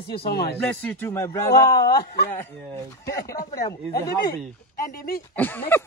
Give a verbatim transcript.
Bless you so much. Bless you too, my brother. Wow. Yeah. Yeah. No problem. And me, and me next